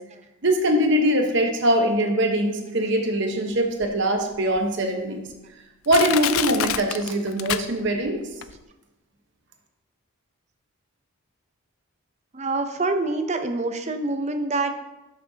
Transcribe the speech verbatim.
This continuity reflects how Indian weddings create relationships that last beyond ceremonies. What emotional moment touches you the most in weddings? Uh, for me, the emotional moment that